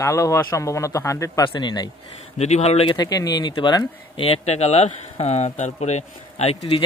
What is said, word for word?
কালো হওয়ার সম্ভাবনা তো হান্ড্রেড পার্সেন্টই নাই। যদি ভালো লেগে থাকে নিয়ে নিতে পারেন। এই একটা কালার, তারপরে আরেকটি ডিজাইন